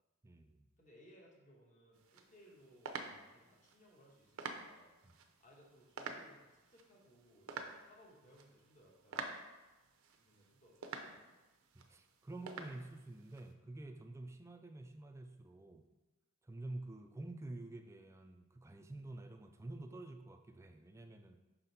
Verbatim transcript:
음. 근데 에이아이 같은 경우는 일 대일로 다 출력을 할 수 있으니까 아이가 또 습득하고 학업을 배우는 데 좀 더 약간 그런 부분이 있을 수 있는데 그게 점점 심화되면 심화될수록 점점 그 공교육에 대한 그 관심도나 이런 건 점점 더 떨어질 것 같기도 해. 왜냐면은